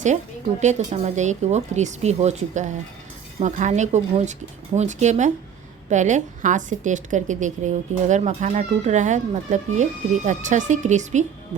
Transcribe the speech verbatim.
से टूटे तो समझ जाइए कि वो क्रिस्पी हो चुका है। मखाने को भूंज भूंज के मैं पहले हाथ से टेस्ट करके देख रही हूँ कि अगर मखाना टूट रहा है मतलब कि ये अच्छा से क्रिस्पी